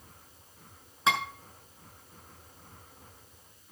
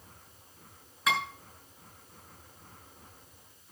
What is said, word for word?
(no speech)